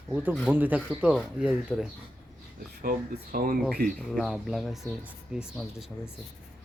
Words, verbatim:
ও তো বন্দি থাকতো তো ইয়ার ভিতরে সব সাউন্ড কি লাভ লাগাইছে ক্রিসমাস ডে সবাইছে